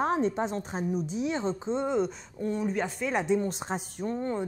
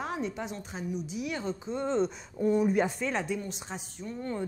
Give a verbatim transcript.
n'est pas en train de nous dire qu'on lui a fait la démonstration